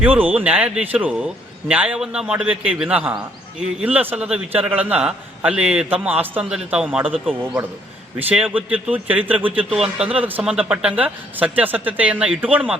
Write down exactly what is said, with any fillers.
ಇವರು ನ್ಯಾಯಾಧೀಶರು ನ್ಯಾಯವನ್ನ ಮಾಡಬೇಕೇ ವಿನಃ ಈ ಇಲ್ಲ ಸಲ್ಲದ ವಿಚಾರಗಳನ್ನು ಅಲ್ಲಿ ತಮ್ಮ ಆಸ್ಥಾನದಲ್ಲಿ ತಾವು ಮಾಡೋದಕ್ಕೆ ಹೋಗಬಾರ್ದು. ವಿಷಯ ಗೊತ್ತಿತ್ತು, ಚರಿತ್ರೆ ಗೊತ್ತಿತ್ತು ಅಂತಂದ್ರೆ ಅದಕ್ಕೆ ಸಂಬಂಧಪಟ್ಟಂಗ ಸತ್ಯಾಸತ್ಯತೆಯನ್ನು ಇಟ್ಕೊಂಡು